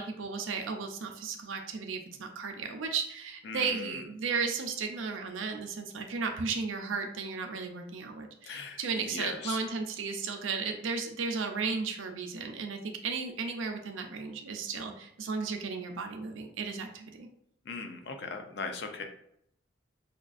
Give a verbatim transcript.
People will say, oh, well, it's not physical activity if it's not cardio, which mm. they there is some stigma around that in the sense that if you're not pushing your heart, then you're not really working out, which to an extent. Yes. Low intensity is still good. It, there's there's a range for a reason, and I think any anywhere within that range is still, as long as you're getting your body moving, it is activity. Mm, okay, nice, okay.